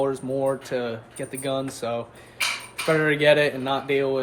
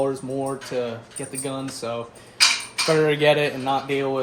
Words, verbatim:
dollars more to get the gun, so it's better to get it and not deal with